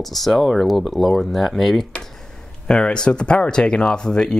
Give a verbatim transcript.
to sell, or a little bit lower than that maybe. Alright, so with the power taken off of it, you